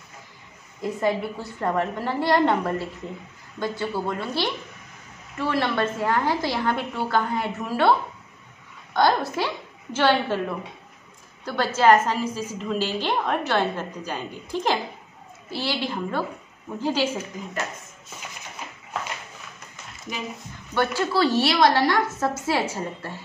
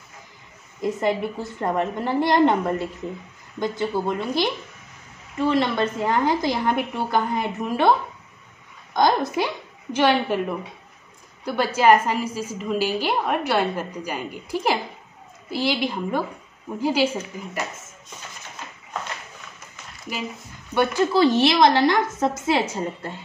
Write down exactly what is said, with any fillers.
इस साइड भी कुछ फ्लावर बना लिया, नंबर लिखिए। बच्चों को बोलूँगी टू नंबर से यहाँ है तो यहाँ भी टू कहाँ है ढूंढो और उसे ज्वाइन कर लो। तो बच्चे आसानी से इसे ढूंढेंगे और ज्वाइन करते जाएंगे। ठीक है, तो ये भी हम लोग उन्हें दे सकते हैं टास्क। देन बच्चों को ये वाला ना सबसे अच्छा लगता है।